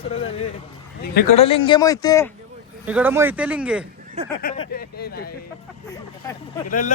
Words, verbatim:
इकडं लिंगे मोहिते, इकडं मोहिते लिंगे.